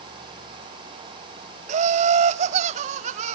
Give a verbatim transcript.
(no speech)